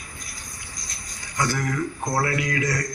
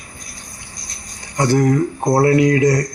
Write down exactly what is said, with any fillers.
അത് കോളനിയുടെ